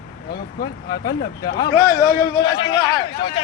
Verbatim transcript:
وقف كل اطلب ده عارف.